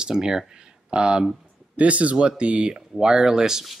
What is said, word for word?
system here. Um, this is what the wireless